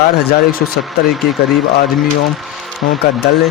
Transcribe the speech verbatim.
चार हजार एक सौ सत्तर के करीब आदमियों का दल